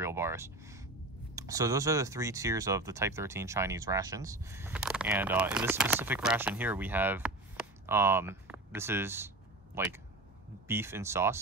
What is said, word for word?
cereal bars. So those are the three tiers of the Type thirteen Chinese rations. And uh, in this specific ration here, we have, um, this is like beef and sauce.